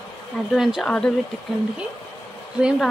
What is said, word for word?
Advance order పెట్టుకోండి. Cream